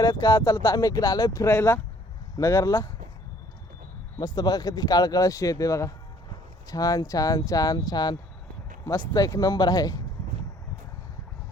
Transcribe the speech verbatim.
का चालत आम्ही इकडे आलोय फिरायला नगरला. मस्त बघा किती काळकाळ शेत आहे बघा. छान छान छान छान मस्त एक नंबर आहे.